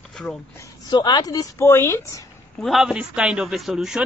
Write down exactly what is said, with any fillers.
from. So at this point we have this kind of a solution.